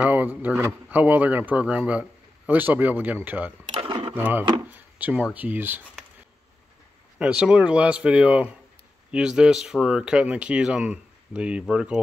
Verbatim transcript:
how they're gonna how well they're gonna program, but at least I'll be able to get them cut. Now I'll have two more keys. All right, similar to the last video, use this for cutting the keys on the vertical